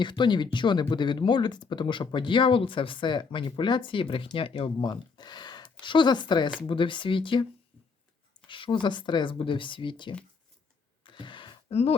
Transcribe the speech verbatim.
Ніхто ні від чого не буде відмовлятися, тому що по дьяволу це все маніпуляції, брехня і обман. Що за стрес буде в світі? Що за стрес буде в світі? Ну,